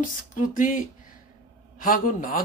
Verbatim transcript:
ಸಂಸ್ಕೃತಿ ಹಾಗೂ